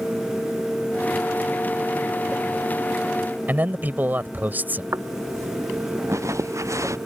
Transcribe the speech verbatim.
And then the people at the posts